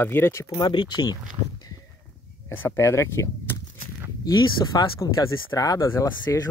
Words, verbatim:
Ela vira tipo uma britinha. Essa pedra aqui, ó. Isso faz com que as estradas elas sejam